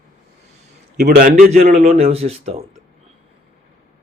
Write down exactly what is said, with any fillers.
ఇప్పుడు అన్యజనులలో నివసిస్తూ ఉంది.